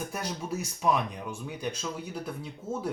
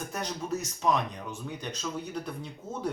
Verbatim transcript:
це теж буде Іспанія, розумієте? Якщо ви їдете в нікуди,